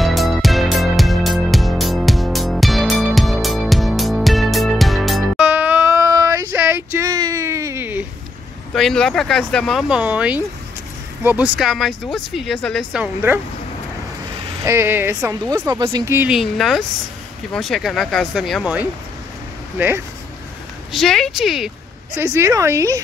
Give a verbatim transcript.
Oi, gente! Tô indo lá pra casa da mamãe. Vou buscar mais duas filhas da Alessandra. É, são duas novas inquilinas que vão chegar na casa da minha mãe, né? Gente, vocês viram aí?